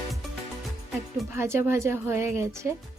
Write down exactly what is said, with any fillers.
একটু ভাজা ভাজা হয়ে গেছে।